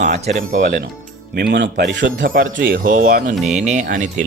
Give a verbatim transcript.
ఆచరింపవలెను. మిమ్మును పరిశుద్ధపరచు యెహోవాను నేనే అని